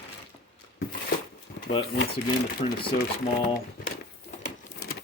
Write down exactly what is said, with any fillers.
But once again, the print is so small,